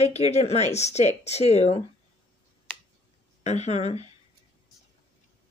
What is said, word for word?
Figured it might stick too. Uh-huh.